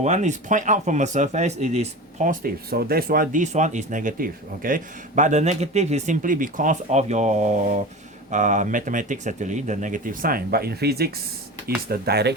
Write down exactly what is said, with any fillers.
One is point out from the surface, it is positive. So that's why this one is negative, okay? But the negative is simply because of your uh, mathematics actually, the negative sign. But in physics, is the direct